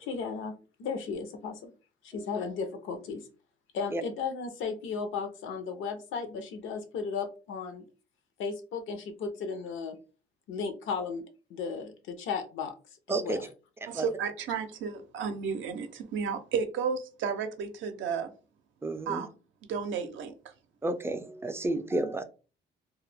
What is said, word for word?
She got up. There she is, Apostle. She's having difficulties. Um, yep. It doesn't say P O Box on the website, but she does put it up on Facebook, and she puts it in the link column, the the chat box as okay. well. Yeah, so I tried to unmute and it took me out. It goes directly to the mm-hmm. um, donate link. Okay, I see the P O Box.